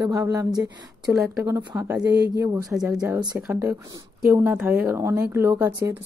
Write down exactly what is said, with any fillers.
ভাবলাম যে চলো একটা কোনো ফাঁকা জায়গায় গিয়ে বসা যাক, যাই হোক সেখানটায় কেউ না থাকে, অনেক লোক আছে।